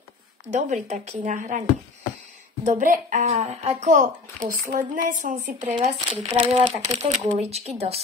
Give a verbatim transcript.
dobrý taký na hranie. Dobre, a ako posledné som si pre vás pripravila takéto guličky do